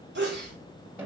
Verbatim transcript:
(no speech)